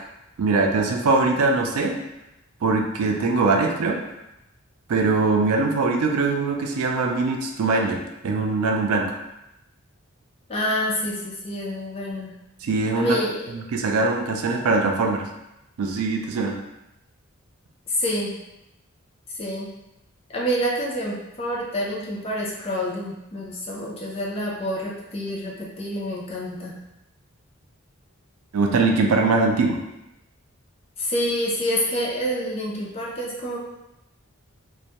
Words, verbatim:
Mira, canción favorita no sé, porque tengo varias creo, pero mi álbum favorito creo que es uno que se llama Minutes to Midnight, es un álbum blanco. Ah, sí, sí, sí, es bueno. Sí, es A un mí, álbum que sacaron canciones para Transformers. No sé si te suena. sí, sí. A mí la canción favorita de Linkin Park es Crawling. Me gusta mucho, esa la puedo repetir y repetir y me encanta. Me gusta el Linkin Park más antiguo. Sí, sí, es que el Linkin Park es como